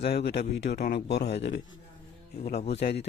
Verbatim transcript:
যাই হোক এটা ভিডিওটা অনেক বড় হয়ে যাবে, এগুলা বুঝাই দিতে